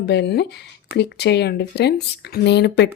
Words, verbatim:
బెల్ని click చేయండి friends. నేను పెట్